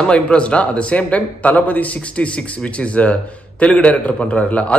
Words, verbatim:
I'm impressed. At the same time, Thalapathy sixty-six, which is uh, Telugu director பண்றாருல